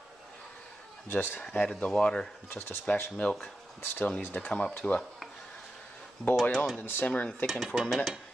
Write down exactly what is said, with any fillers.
Just added the water, just a splash of milk. It still needs to come up to a boil and then simmer and thicken for a minute.